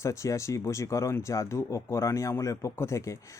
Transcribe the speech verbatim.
ছিয়াশি বশীকরণ, জাদু ও কোরআনী আমলের পক্ষ থেকে